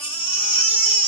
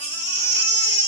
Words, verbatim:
(no speech)